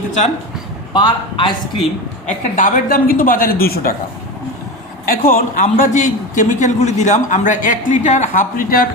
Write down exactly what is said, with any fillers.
চান পার আইসক্রিম একটা ডাবের দাম কিন্তু বাজারে দুইশো টাকা। এখন আমরা যে কেমিক্যালগুলি দিলাম, আমরা এক লিটার হাফ লিটার